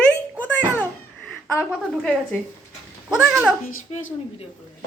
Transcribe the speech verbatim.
এই কোথায় গেল? আর কথা ঢুকে গেছে। কোথায় গেল? বিশ পেয়েছ উনি ভিডিও করে।